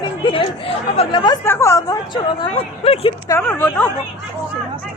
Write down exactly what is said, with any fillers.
Paglabas na ako, abang tsura nga mo. Nakit ka, mabuno mo.